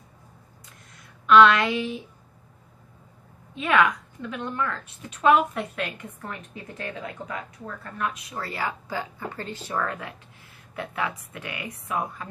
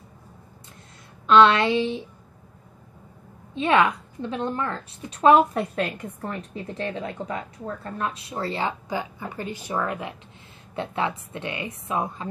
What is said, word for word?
I, yeah, the middle of March. The twelfth, I think, is going to be the day that I go back to work. I'm not sure yet, but I'm pretty sure that, that that's the day. So I'm